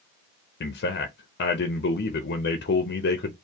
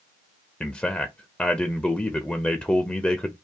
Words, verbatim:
In fact, I didn't believe it when they told me they could